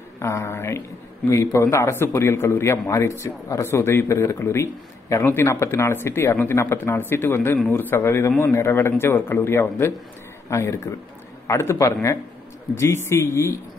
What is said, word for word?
இப்போ வந்து அரசு பொறியியல் கல்லூரியாக மாறிடுச்சு. அரசு உதவி பெறுகிற கல்லூரி இரநூத்தி நாற்பத்தி நாலு சீட்டு இரநூத்தி நாற்பத்தி நாலு சீட்டு வந்து நூறு சதவீதமும் நிறைவடைஞ்ச ஒரு கல்லூரியாக வந்து இருக்குது. அடுத்து பாருங்க, ஜிசிஇ